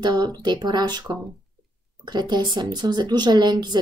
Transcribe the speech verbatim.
to tutaj porażką, kretesem. Są za duże lęki, za